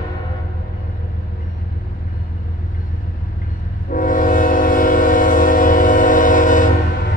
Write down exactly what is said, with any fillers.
(no speech)